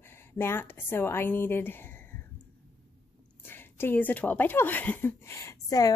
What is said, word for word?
mat, so I needed to use a twelve by twelve. So